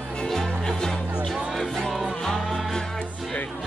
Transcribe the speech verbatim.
Hey.